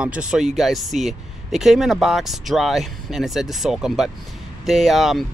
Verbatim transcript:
Um, just so you guys see, they came in a box dry, and it said to soak them, but they um,